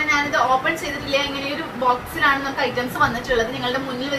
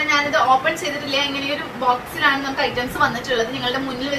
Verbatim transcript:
ഞാനിത് ഓപ്പൺ ചെയ്തിട്ടില്ല. ഇങ്ങനെ ഒരു ബോക്സിലാണ് നമുക്ക് ഐറ്റംസ് വന്നിട്ടുള്ളത്. നിങ്ങളുടെ മുന്നിൽ